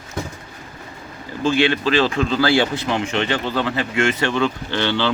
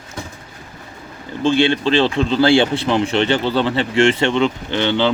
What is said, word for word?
Bu gelip buraya oturduğunda yapışmamış olacak. O zaman hep göğüse vurup e, normal